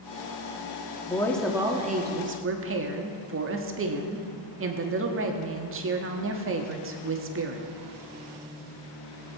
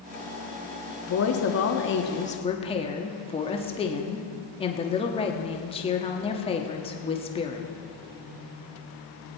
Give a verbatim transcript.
Boys of all ages were paired for a spin, and the little ragmen cheered on their favorites with spirit.